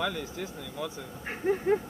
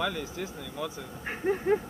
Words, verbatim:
Естественно, эмоции.